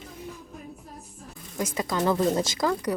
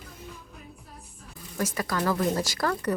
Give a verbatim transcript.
Ось така новиночка.